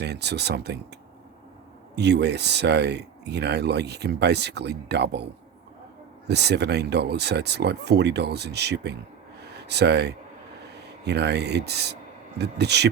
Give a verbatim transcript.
cents or something U S. So, you know, like you can basically double the seventeen dollars. So it's like forty dollars in shipping. So, you know, it's the, the shipping.